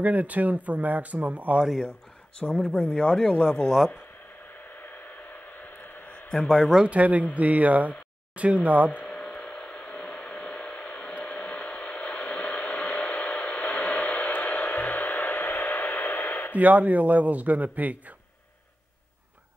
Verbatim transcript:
We're going to tune for maximum audio. So I'm going to bring the audio level up, and by rotating the uh, tune knob, the audio level is going to peak.